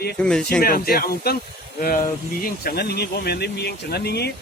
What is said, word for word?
ꯃꯌꯥꯝꯁꯦ ꯑꯃꯨꯛꯇꯪ ꯃꯤꯠꯌꯦꯡ ꯆꯪꯍꯟꯅꯤꯡꯉꯤ ꯒꯣꯔꯃꯦꯟꯗꯒꯤ ꯃꯤꯠꯌꯦꯡ ꯆꯪꯍꯟꯅꯤꯡꯉꯤ